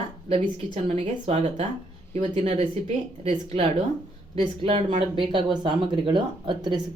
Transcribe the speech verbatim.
Ravi's kitchen ಮನೆಗೆ ಸ್ವಾಗತ. ಇವತ್ತಿನ recipe risk laddu. Risk laddu ಮಾಡೋಕ್ಕೆ ಬೇಕಾಗುವ ಸಾಮಗ್ರಿಗಳು ಹತ್ತು ರಿಸ್ಕ್